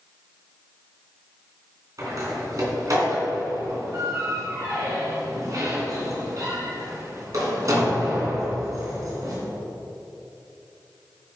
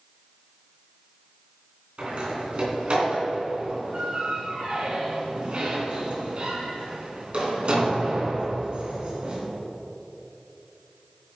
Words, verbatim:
(no speech)